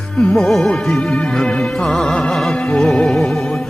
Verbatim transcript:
못 잊는다고